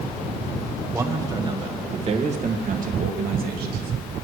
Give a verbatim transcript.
one after another, the various democratic organizations